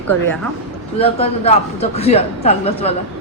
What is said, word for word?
करूया. हा तुझा कर, अपूचा करूया चांगलाच वाला.